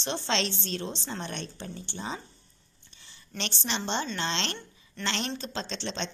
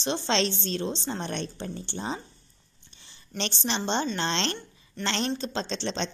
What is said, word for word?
So five zeros நம்ம right பண்ணிக்கலாம். Next number nine. nine க்கு பக்கத்துல